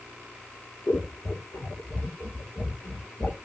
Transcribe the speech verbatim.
(no speech)